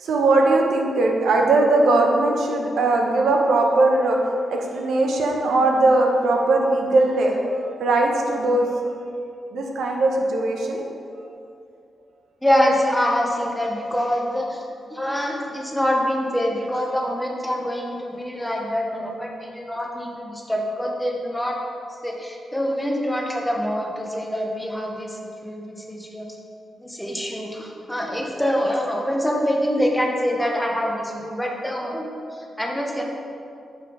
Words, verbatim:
So, what do you think? It either the government should uh, give a proper uh, explanation or the proper legal uh, rights to those this kind of situation. Yes, I have seen that because uh, it's not being fair because the women are going to be like that, no, but we do not need to disturb because they do not say the women do not have the mouth to say that we have this issue, this issue, this issue. Uh, if the uh, women are facing, they can say that I have this issue, but the animals can